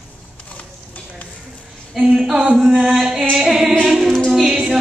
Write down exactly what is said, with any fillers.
And all I am is